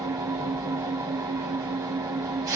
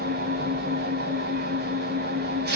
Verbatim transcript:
(no speech)